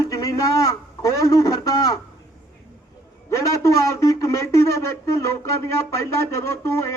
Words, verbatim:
ਜ਼ਮੀਨਾਂ ਖੋਲ ਨੂੰ ਫਿਰਦਾ, ਜਿਹੜਾ ਤੂੰ ਆਪਦੀ ਕਮੇਟੀ ਦੇ ਵਿੱਚ ਲੋਕਾਂ ਦੀਆਂ ਪਹਿਲਾਂ ਜਦੋਂ ਤੂੰ